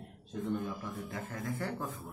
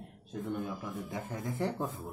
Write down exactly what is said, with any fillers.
সেজন্য আমি আপনাদের দেখায় দেখায় কথা বলবো।